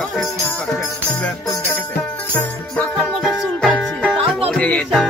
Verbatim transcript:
মাথার মধ্যে চুল পাচ্ছি তাও